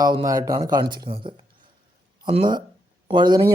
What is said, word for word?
ആവുന്നതായിട്ടാണ് കാണിച്ചിരുന്നത്. അന്ന് വഴുതനങ്ങ